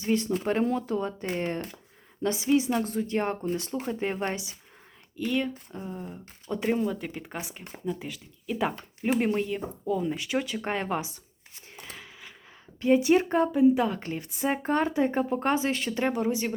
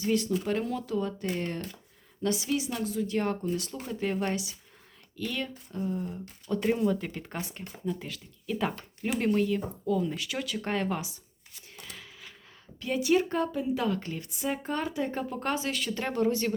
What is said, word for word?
звісно, перемотувати на свій знак зодіаку, не слухати весь і е, отримувати підказки на тиждень. І так, любі мої овни, що чекає вас? П'ятірка пентаклів – це карта, яка показує, що треба розібратися